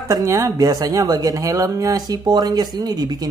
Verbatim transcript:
Karakternya biasanya bagian helmnya si Power Rangers ini dibikin